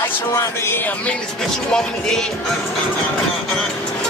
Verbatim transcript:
I surrounded, yeah, I mean this bitch, you want me dead. Uh, uh, uh, uh, uh.